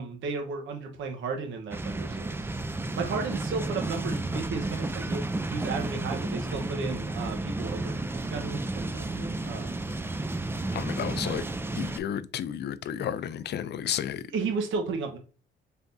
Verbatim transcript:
they were underplaying Harden in that numbers. Like Harden still put up numbers with his minutes. He was averaging high, but they still put in uh, people over. Uh, I mean, that was like year two, year three Harden. You can't really say. He was still putting up